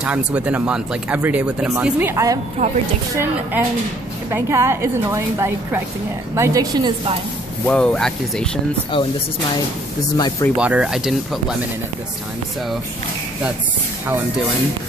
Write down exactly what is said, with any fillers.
times within a month, like every day within Excuse a month. Excuse me, I have proper diction, and my cat is annoying by correcting it. My diction is fine. Whoa, accusations. Oh, and this is my this is my free water. I didn't put lemon in it this time, so that's how I'm doing.